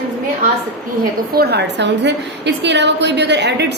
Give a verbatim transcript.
में आ सकती हैं। तो फोर हार्ड साउंड्स हैं। इसके अलावा कोई भी अगर एडिट